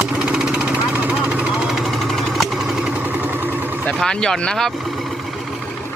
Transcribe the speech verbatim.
สายพานหย่อนนะครับ